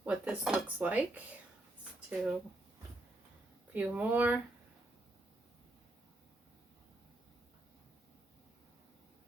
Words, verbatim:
what this looks like. Let's do a few more.